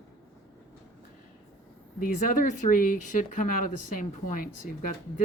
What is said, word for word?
These other three should come out of the same point. So you've got this